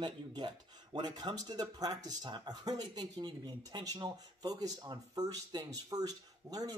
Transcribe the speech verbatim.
that you get. When it comes to the practice time, I really think you need to be intentional, focused on first things first, learning